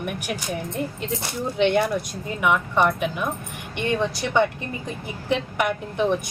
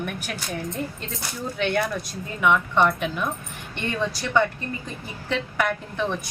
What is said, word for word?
Mention చేయండి. ఇది pure rayon వచ్చింది, నాట్ కాటన్. ఇవి వచ్చేపాటికి మీకు ఇక్కత్ ప్యాటర్న్తో వచ్చి